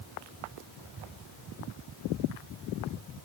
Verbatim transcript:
(no speech)